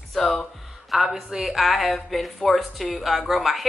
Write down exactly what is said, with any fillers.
So obviously I have been forced to uh, grow my